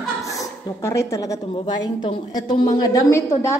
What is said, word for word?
Lokari talaga tong babaeng tong etong mga damit to dati